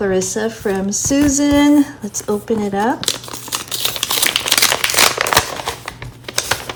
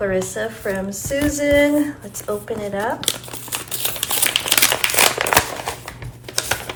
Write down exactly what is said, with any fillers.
Clarissa from Susan. Let's open it up.